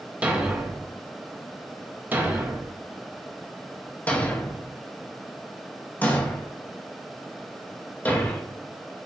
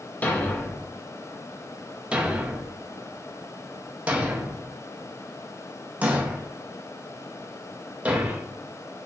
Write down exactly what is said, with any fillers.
(no speech)